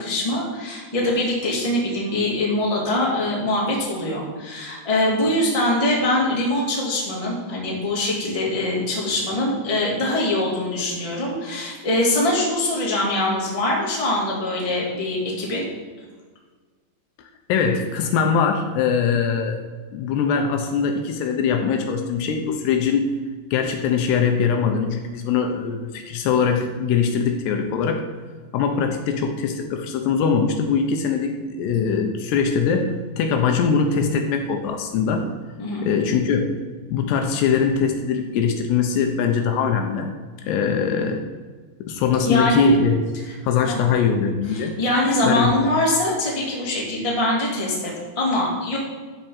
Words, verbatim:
kışma ya da birlikte, işte, ne bileyim, bir, eee, molada, eee, muhabbet oluyor. Eee, bu yüzden de ben remote çalışmanın, hani, bu şekilde, eee, çalışmanın, eee, daha iyi olduğunu düşünüyorum. Eee, sana şunu soracağım yalnız, var mı şu anda böyle bir ekibin? Evet, kısmen var. Eee, bunu ben aslında iki senedir yapmaya çalıştığım bir şey. Bu sürecin gerçekten işe yarayıp yaramadığını çünkü biz bunu, ııı, fikirsel olarak geliştirdik teorik olarak ama pratikte çok test etme fırsatımız olmamıştı. Bu iki senelik, eee, süreçte de tek amacım bunu test etmek oldu aslında. Hı hı. Eee, çünkü bu tarz şeylerin test edilip geliştirilmesi bence daha önemli. Eee, sonrasındaki, Yani eee, kazanç daha iyi oluyor bence. Yani Ben zamanın varsa tabii ki bu şekilde bence test et ama yok